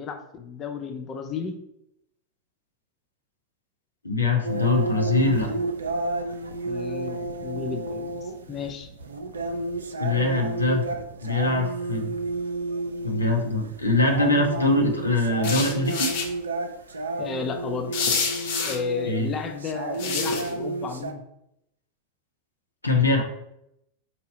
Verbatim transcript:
بيلعب في الدوري البرازيلي؟ بيلعب في الدوري البرازيلي؟ لا. ماشي. اللاعب ده بيلعب في بيلعب اللاعب ده بيلعب في الدوري الدوري الأمريكي؟ آه لا برضه. آه اللاعب ده بيلعب في أوروبا عموما؟ كان بيلعب